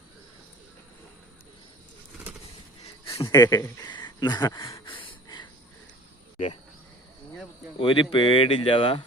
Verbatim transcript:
ഒരു പേടില്ലാതാ